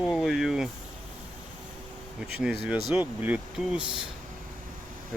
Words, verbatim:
Гучний зв'язок, Bluetooth,